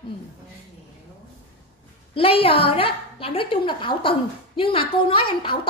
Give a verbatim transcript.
ừ. Layer đó là nói chung là tạo tầng, nhưng mà cô nói em tạo tầng